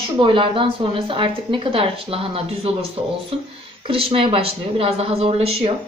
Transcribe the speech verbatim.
Şu boylardan sonrası artık ne kadar lahana düz olursa olsun kırışmaya başlıyor. Biraz daha zorlaşıyor.